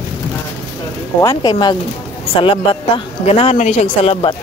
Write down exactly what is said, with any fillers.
Kuan kay mag salabat ta. Ganahan man ni siya salabat.